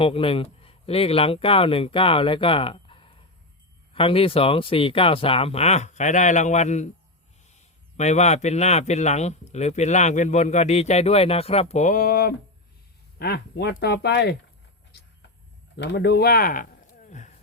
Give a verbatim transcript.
หกหนึ่งเลขหลังเก้าหนึ่งเก้าแล้วก็ครั้งที่สองสี่เก้าสามอ่ะใครได้รางวัลไม่ว่าเป็นหน้าเป็นหลังหรือเป็นล่างเป็นบนก็ดีใจด้วยนะครับผมอ่ะงวดต่อไปเรามาดูว่า